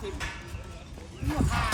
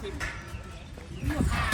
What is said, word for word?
สิบ